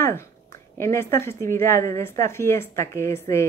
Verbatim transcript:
En esta festividad, en esta fiesta que es de